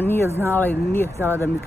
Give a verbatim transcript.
Nils Halley, Nils Halley,